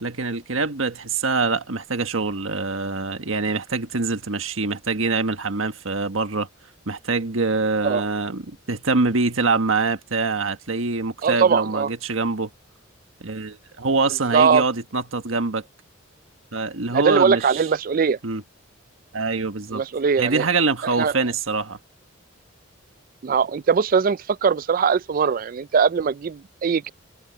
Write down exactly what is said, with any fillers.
لكن الكلاب تحسها لا، محتاجة شغل، آه، يعني محتاج تنزل تمشيه، محتاج يعمل حمام في بره، محتاج اه آه، تهتم بيه، تلعب معاه بتاع، هتلاقيه اه مكتئب لو طبعا ما اه. جيتش جنبه. آه، هو اصلا هيجي يقعد بالظبط. يتنطط جنبك، فاللي ما ده اللي هو بقول لك عليه، مش. المسؤوليه. مم. ايوه بالظبط، المسؤوليه هي دي يعني. الحاجة اللي احنا، مخوفاني الصراحة. ما هو انت بص لازم تفكر بصراحه ألف مره، يعني انت قبل ما تجيب اي